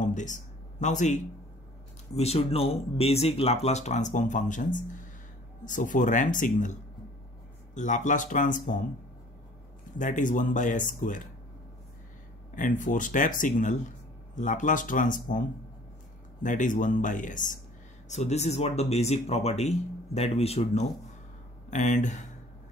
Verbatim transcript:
of this. Now see, we should know basic Laplace transform functions. So for ramp signal, Laplace transform, that is one by s square, and for step signal, Laplace transform, that is one by s. So this is what the basic property that we should know. And